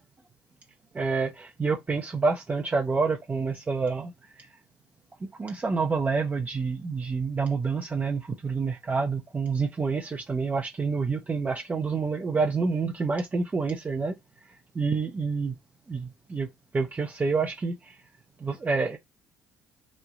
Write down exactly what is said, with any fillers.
É, e eu penso bastante agora com essa, com, com essa nova leva de, de, da mudança, né, no futuro do mercado, com os influencers também. Eu acho que aí no Rio tem, acho que é um dos lugares no mundo que mais tem influencer, né? E, e, e, e eu- pelo que eu sei, eu acho que é,